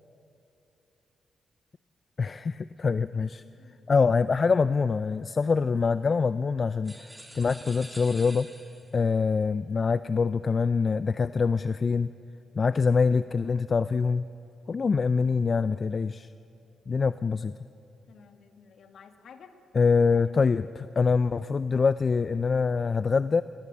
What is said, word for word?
طيب ماشي. اه هيبقى حاجة مضمونة، يعني السفر مع الجامعة مضمون عشان انت معاك في وزارة الشباب والرياضة، آه معاك برضو كمان دكاترة مشرفين، معاك زمايلك اللي انت تعرفيهم، كلهم مأمنين يعني ما تقلقيش، الدنيا هتكون بسيطة. تمام بإذن الله. يلا، عايز حاجة؟ آه طيب، انا المفروض دلوقتي ان انا هتغدى.